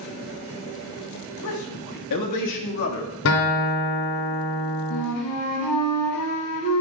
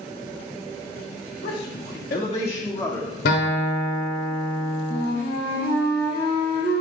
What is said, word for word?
Elevation rudder.